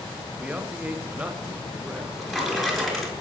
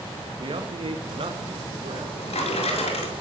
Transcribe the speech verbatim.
Ja, geht. Na?